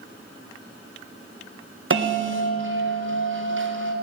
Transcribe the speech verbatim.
(no speech)